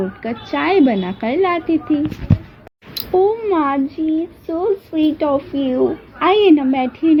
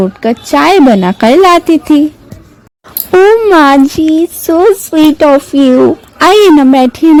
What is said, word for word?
उठकर चाय बनाकर लाती थी। ओ माँ जी, सो स्वीट ऑफ यू। आइए ना बैठिए